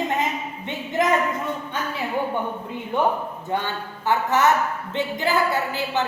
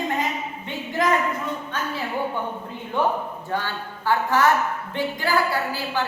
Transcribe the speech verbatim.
विग्रह विष्णु अन्य हो बहुब्रीलो जान, अर्थात विग्रह करने पर